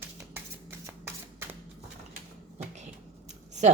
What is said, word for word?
Okay, so